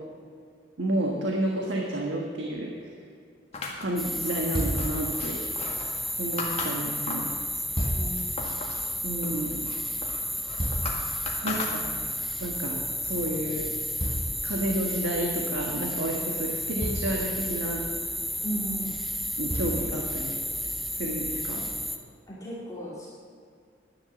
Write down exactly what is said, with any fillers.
もう取り残されちゃうよっていう感じの時代なのかなって思っちゃうんですよね。うん、なんか、なんかそういう風の時代とか、なんか割とそういうスピリチュアル的なに興味があったりするんですか？結構